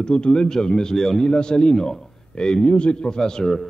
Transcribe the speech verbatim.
tutelage of Miss Leonila Celino, a music professor